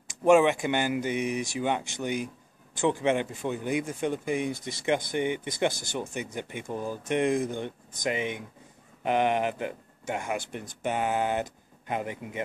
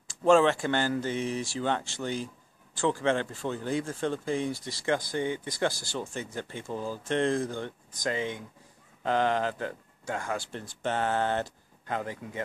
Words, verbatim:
what I recommend is you actually talk about it before you leave the Philippines, discuss it, discuss the sort of things that people will do, they're saying uh, that their husband's bad, how they can get